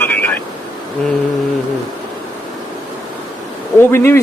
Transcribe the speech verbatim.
うん。帯に